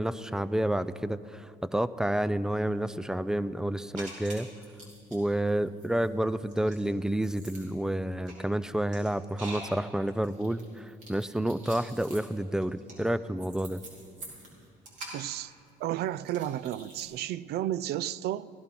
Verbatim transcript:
نفسه شعبية بعد كده. أتوقع يعني إن هو يعمل نفسه شعبية من أول السنة الجاية. ورأيك برضو في الدوري الإنجليزي دل... وكمان شوية هيلعب محمد صلاح مع ليفربول، ناقص له نقطة واحدة وياخد الدوري. إيه رأيك في الموضوع ده؟ بص، اول حاجه هتكلم عن بيراميدز. ماشي، بيراميدز يا اسطى